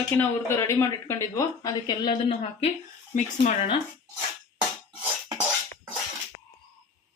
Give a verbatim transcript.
ಹಾಕಿ ನಾವು ಹುರಿದು ರೆಡಿ ಮಾಡಿ ಇಟ್ಕೊಂಡಿದ್ವೋ ಅದಕ್ಕೆಲ್ಲದನ್ನು ಹಾಕಿ ಮಿಕ್ಸ್ ಮಾಡೋಣ.